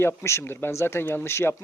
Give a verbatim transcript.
yapmışımdır. Ben zaten yanlışı yapmışım.